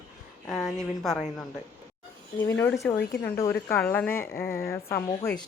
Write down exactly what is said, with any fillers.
നിവിൻ പറയുന്നുണ്ട്. നിവിനോട് ചോദിക്കുന്നുണ്ട്, ഒരു കള്ളനെ സമൂഹം ഇഷ്ടം